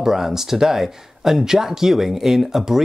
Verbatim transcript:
brands today. And Jack Ewing, in a brief